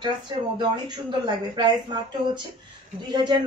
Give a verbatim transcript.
কন্ট্রাস্টের মধ্যে অনেক সুন্দর লাগবে। প্রাইস মাত্র হচ্ছে দুই হাজার